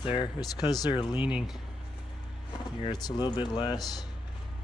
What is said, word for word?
there. It's because they're leaning here, it's a little bit less.